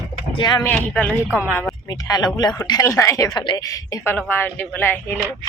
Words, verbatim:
যে আমি আহি পালোহি কমাব মিঠা ল'বলৈ হোটেল নাই এইফালে এইফালৰ পৰা দিবলৈ আহিলোঁ